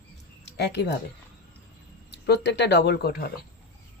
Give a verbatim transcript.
একইভাবে প্রত্যেকটা double coat হবে।